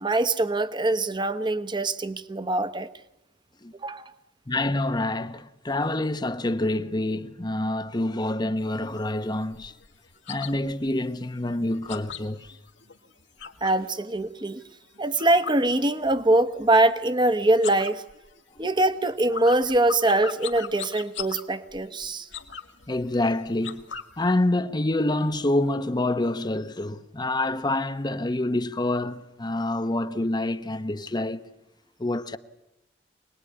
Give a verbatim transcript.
My stomach is rumbling just thinking about it. I know, right? Travel is such a great way uh, to broaden your horizons and experiencing the new cultures. Absolutely. It's like reading a book, but in a real life, you get to immerse yourself in a different perspectives. Exactly. And uh, you learn so much about yourself too. Uh, I find uh, you discover uh, what you like and dislike, what